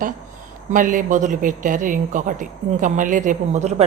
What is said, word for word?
మళ్ళీ మొదలుపెట్టారు ఇంకొకటి. ఇంకా మళ్ళీ రేపు మొదలు